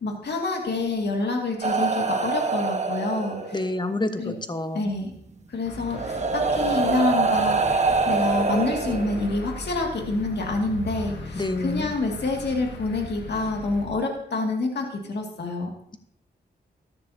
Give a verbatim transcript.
막 편하게 연락을 드리기가 어렵더라고요. 네. 아무래도 그리 그렇죠. 예. 그래서 딱히 이 사람과 내가 만날 수 있는 일이 확실하게 있는 게 아닌데 네. 그냥 메시지를 보내기가 너무 어렵다는 생각이 들었어요.